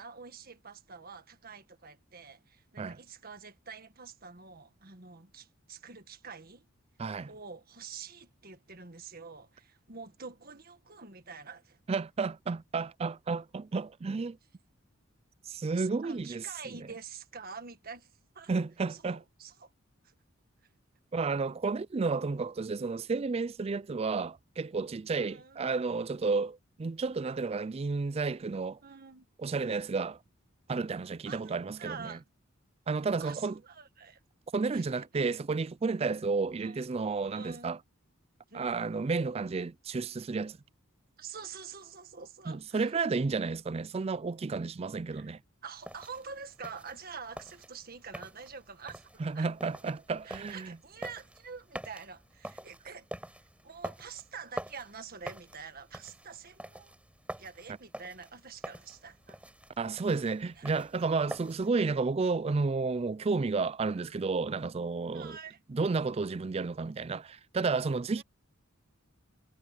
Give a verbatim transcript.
あ美味しいパスタは高いとか言って、なんかはい。いつか絶対にパスタの、あの、き作る機械はい。を欲しいって言ってるんですよ。もうどこに置くんみたいな。パすごスタ機いですね。械ですかみたいな。そう、そう。まあ、あの、こねるのはともかくとして、その製麺するやつは結構ちっちゃうい、あん、の、ちょっと、んちょっとなんていうのかな、銀細工のうん。おしゃれなやつがあるって話は聞いたことありまあるんだ。すけどね。あの、ただそのあ、そうこ、なんだよ。こねるんじゃなくて、そこにこねたやつを入れて、その、なんていうんですうん。か、うん。ああの、麺の感じで抽出するやつ。そうそうそうそうそうそう。それくらいだといいんじゃないですかね。そんな大きい感じしませんけどね。あ、ほ、あ、本当ですか？あ、じゃあアクセプトしていいかな？大丈夫かな？なんか、いる、いるみたいな。え、え、もうパスタだけやんな、それみたいな。パスタ専門やでみたいな、私からしたら。あ、そうですね。じゃあ、なんかまあ、す、すごい、なんか僕、あのもう興味があるんですけど、なんかその、はい。どんなことを自分でやるのかみたいな。ただ、その、ぜひ